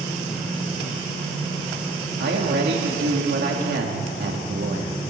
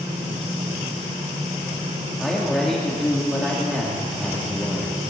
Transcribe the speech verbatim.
I am ready to do what I can as the Lord.